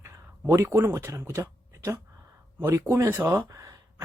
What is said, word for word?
머리 꼬는 것처럼, 그죠? 됐죠? 머리 꼬면서